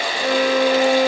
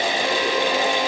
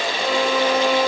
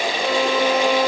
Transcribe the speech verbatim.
(no speech)